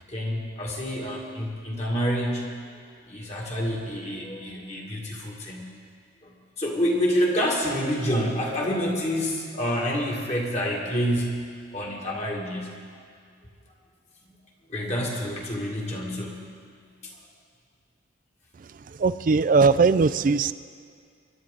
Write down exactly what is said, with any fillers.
then I'll say um, in, intermarriage is actually a, a, a beautiful thing. So, with, with regards to religion, ha- have you noticed uh, any effect that it plays on intermarriages? With regards to, to religion, so Okay, uh, have I noticed?